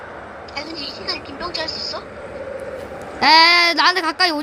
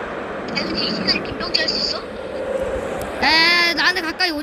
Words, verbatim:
야, 근데 이기까지 김병지 할 수 있어? 에, 나한테 가까이 오지